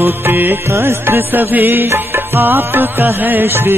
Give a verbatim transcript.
के अस्त्र सभी आपका है श्री